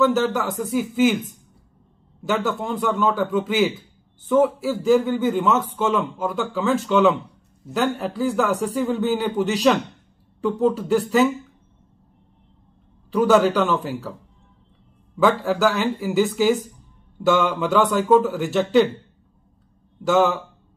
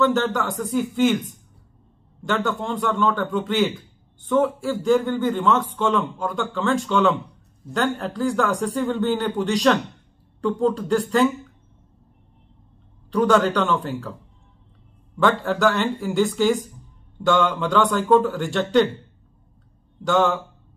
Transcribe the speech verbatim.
when that the assessee feels that the forms are not appropriate. So if there will be remarks column or the comments column, then at least the assessee will be in a position to put this thing through the return of income. But at the end, in this case, the Madras High Court rejected the